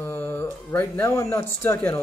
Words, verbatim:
Uh, right now I'm not stuck at all.